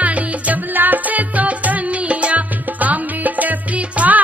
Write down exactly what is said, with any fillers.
जब लासे तो